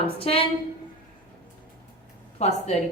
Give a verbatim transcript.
ten plus thirty.